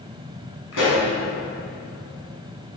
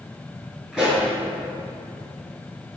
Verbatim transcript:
(no speech)